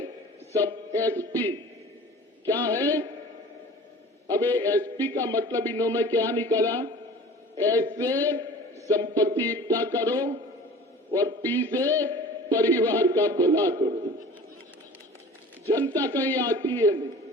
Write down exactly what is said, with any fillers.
सब एसपी क्या है? अब एसपी का मतलब इन्होंने क्या निकाला? ऐसे संपत्ति इकट्ठा करो और पी से परिवार का भला करो। जनता कहीं आती है नहीं।